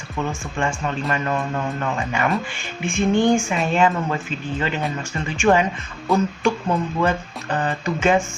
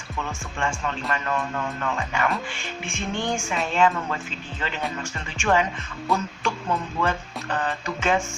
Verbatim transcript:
sepuluh sebelas nol lima nol nol nol enam. Di sini saya membuat video dengan maksud tujuan untuk membuat uh, tugas